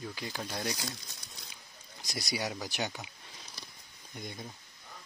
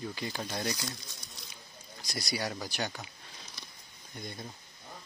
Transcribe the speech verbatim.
UK का direct है, CCR बच्चा का, ये देख रहे हो।